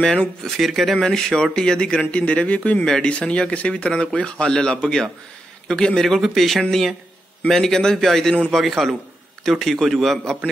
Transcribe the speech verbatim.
मैं फिर कह रहा मैं श्योरिटी या गारंटी दे रहा भी कोई मैडिसन या किसी भी तरह का कोई हल लभ गया, क्योंकि मेरे को कोई पेशेंट नहीं है, मैं नहीं कहता भी प्याज ते नून पा के खा लो तो ठीक हो जाऊगा। अपने